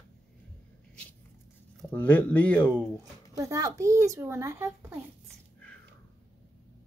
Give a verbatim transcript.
Leo. Without bees, we will not have plants.